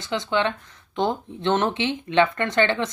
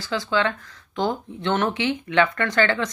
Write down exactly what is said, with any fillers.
इसका स्क्वायर है, तो दोनों की लेफ्ट हैंड साइड अगर